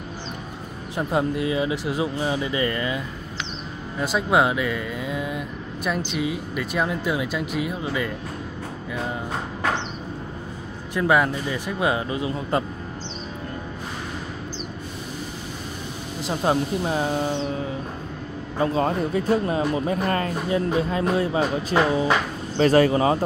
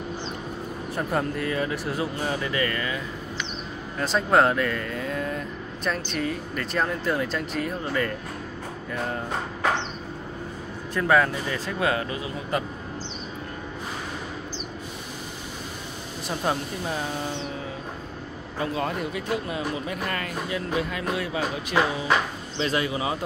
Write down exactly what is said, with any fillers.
Sản phẩm thì được sử dụng để để sách vở để trang trí, để treo lên tường để trang trí, hoặc là để uh, trên bàn để để sách vở, đồ dùng học tập. Sản phẩm khi mà đóng gói thì có kích thước là một mét hai nhân với hai mươi và có chiều bề dày của nó